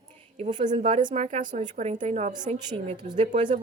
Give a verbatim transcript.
E vou fazendo várias marcações de quarenta e nove centímetros. Depois eu vou